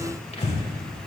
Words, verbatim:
(no speech)